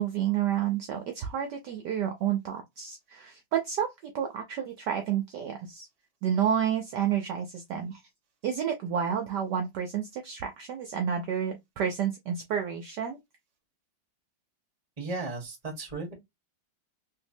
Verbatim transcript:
moving around, so it's harder to hear your own thoughts. But some people actually thrive in chaos. The noise energizes them. Isn't it wild how one person's distraction is another person's inspiration? Yes, that's really